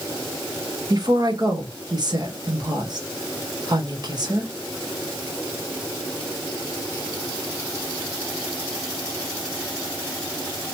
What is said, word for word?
Before I go, he said, and paused. Anya kiss her?